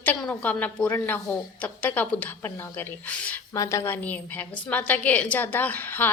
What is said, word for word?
तक मनोकामना पूर्ण ना हो तब तक आप उद्यापन ना करें। माता का नियम है। बस माता के ज़्यादा हाथ